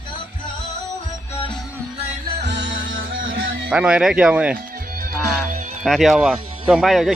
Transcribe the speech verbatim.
ป้าหน่อยได้เที่ยวไหมอ่าหาเที่ยววะช่วงบ่ายเราจะ